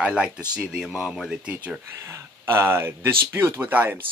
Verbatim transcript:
I like to see the imam or the teacher uh, dispute what I am saying.